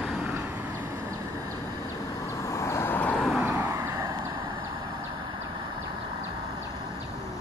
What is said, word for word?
(no speech)